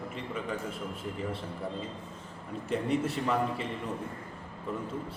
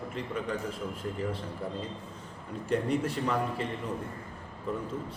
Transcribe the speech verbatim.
कुठल्याही प्रकारचा संशय किंवा शंका नाही आणि त्यांनी तशी मागणी केली नव्हती, परंतु